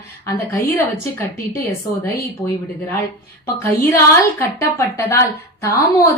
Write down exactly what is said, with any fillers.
அந்த கயிறை வச்சு கட்டிட்டு யசோதை போய் விடுகிறாள். இப்ப கயிறால் கட்டப்பட்டதால் தாமோதர